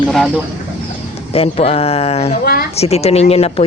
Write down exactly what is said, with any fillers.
Dorado. Ayan po, uh, si Tito Ninyo na po